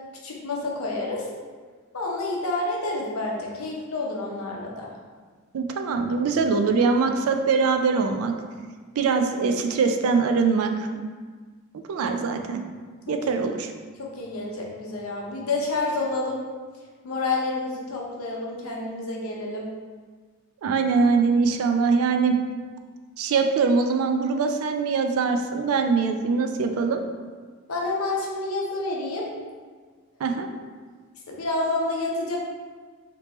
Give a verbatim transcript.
küçük masa koyarız. Onunla idare ederiz bence. Keyifli olur onlarla da. Tamam, güzel olur. Ya maksat beraber olmak, biraz e, stresten arınmak. Bunlar zaten yeter olur. Çok iyi gelecek bize ya. Bir de şarj olalım. Morallerimizi toplayalım, kendimize gelelim. Aynen aynen inşallah. Yani şey yapıyorum, o zaman gruba sen mi yazarsın, ben mi yazayım, nasıl yapalım? Ben hemen şimdi yazı vereyim. İşte birazdan da yatacak